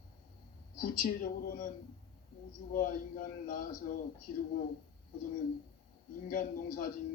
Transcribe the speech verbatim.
구체적으로는 우주가 인간을 낳아서 기르고 거두는 인간 농사짓는